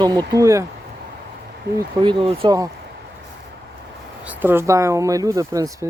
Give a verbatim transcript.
мотує. І відповідно до цього страждаємо ми люди, в принципі.